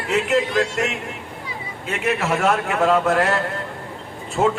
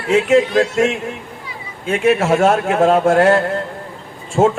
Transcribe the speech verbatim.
एक एक व्यक्ति एक एक हजार के बराबर है। छोटा